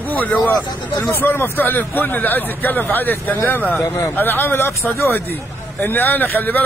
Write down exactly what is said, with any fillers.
قول هو المشوار مفتوح للكل، اللي عايز يتكلم في حاجه يتكلمها. انا عامل اقصى جهدي ان انا خلي بالك